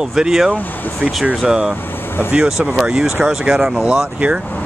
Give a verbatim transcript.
Video that features uh, a view of some of our used cars I got on the lot here.